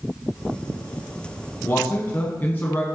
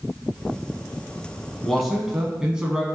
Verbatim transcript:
Washington Interactive